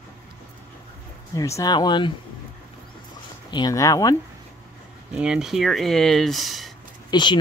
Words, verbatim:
There's that one. And that one. And here is issue